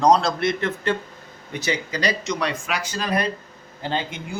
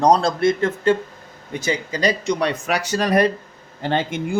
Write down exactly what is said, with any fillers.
non-ablative tip which I connect to my fractional head, and I can use